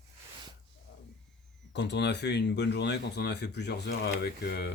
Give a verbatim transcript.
Quand on a fait une bonne journée, quand on a fait plusieurs heures avec... Euh